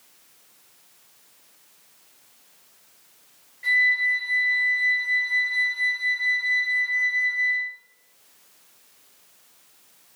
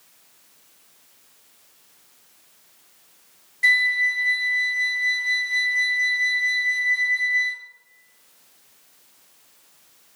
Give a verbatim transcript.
(no speech)